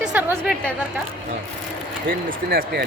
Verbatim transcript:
सर्वच भेटत आहे बरं का. हे नुसती नाचणी